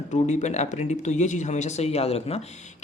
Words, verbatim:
True deep and अप्रेंट deep. तो ये चीज़ हमेशा से याद रखना